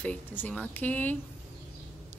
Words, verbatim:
Feitozinho aqui.